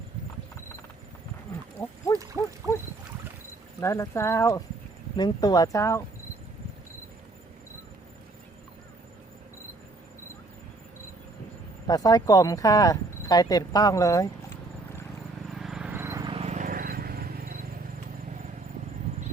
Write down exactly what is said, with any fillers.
โอ้ยโอ้ยโอ้ยได้แล้วเจ้าหนึ่งตัวเจ้าปลาสร้อยกลมค่ะไข่เต็มต้องเลย